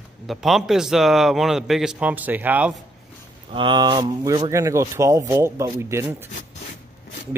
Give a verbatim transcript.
The pump is uh, one of the biggest pumps they have. Um, we were going to go twelve volt, but we didn't